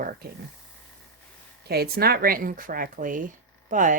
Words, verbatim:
working. Okay, it's not written correctly, but